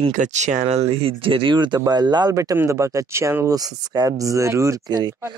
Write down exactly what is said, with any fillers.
इनका चैनल ही जरूर दबाए, लाल बटन दबाकर चैनल को सब्सक्राइब जरूर करें।